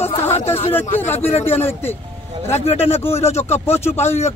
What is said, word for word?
సహకరిస్తున్న వ్యక్తి రఘువీరెడ్డి అనే వ్యక్తి. రఘువీరెడ్డి నాకు ఈరోజు ఒక్క పోస్టు పదవి